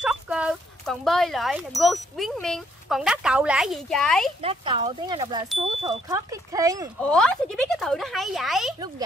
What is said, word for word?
soccer, còn bơi lội là go swimming, còn đá cầu là gì trời? Đá cầu tiếng Anh đọc là shoot or kicking. Ủa sao chị biết cái từ đó hay vậy? Lúc